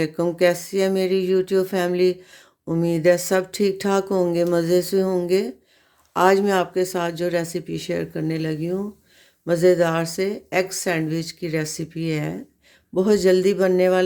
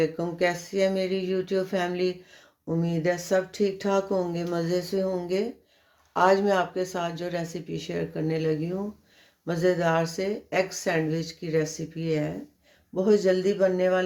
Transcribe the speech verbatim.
वालेकुम, कैसी है मेरी यूट्यूब फैमिली। उम्मीद है सब ठीक ठाक होंगे, मज़े से होंगे। आज मैं आपके साथ जो रेसिपी शेयर करने लगी हूँ मज़ेदार से एग सैंडविच की रेसिपी है। बहुत जल्दी बनने वाली